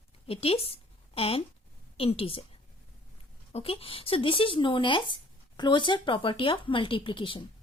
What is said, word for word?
It is an integer. Okay, so this is known as closure property of multiplication.